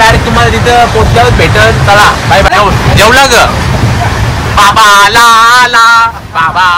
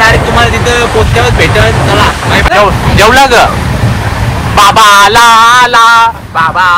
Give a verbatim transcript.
Direct तुम्हाला तिथं पोहोचल्यावर भेटल. चला बाय बाय. जेवला ग बाबा ला ला बाबा.